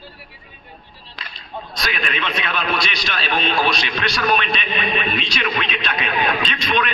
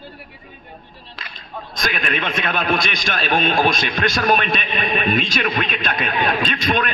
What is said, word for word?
সেক্ষেত্রে রিভার্সে খাবার প্রচেষ্টা এবং অবশ্যই প্রেসার মোমেন্টে নিজের উইকেটটাকে গিফট করে